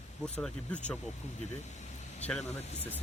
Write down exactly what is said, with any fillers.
Bursa'daki birçok okul gibi Çelebi Mehmet Lisesi